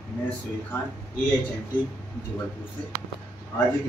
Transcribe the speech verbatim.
मैं Suhail Khan A H M T Jabalpur से। आज एक